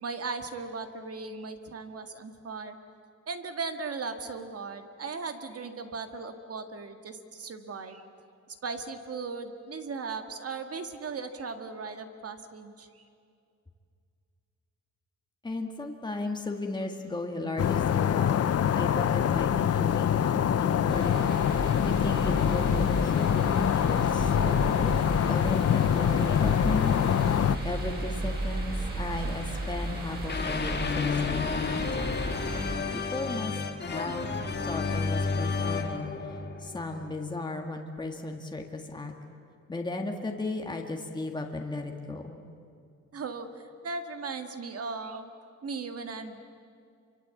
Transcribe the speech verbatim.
My eyes were watering, my tongue was on fire, and the vendor laughed so hard I had to drink a bottle of water just to survive. Spicy food mishaps are basically a travel rite of passage. And sometimes souvenirs go hilariously wrong. I buy my handmade watermelon thinking it will look cute in photos. I open it immediately. Every two seconds, I spend half of the day fixing it. People must have thought I was performing some bizarre one person circus act. By the end of the day, I just gave up and let it go. Oh, that reminds me of me when I'm